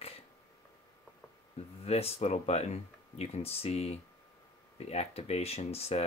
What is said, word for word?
this little button, you can see the activation set.